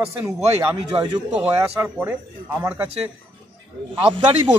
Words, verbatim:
percent উভয় আমি জয়যুক্ত হয়ে আসার পরে আমার কাছে আবদারি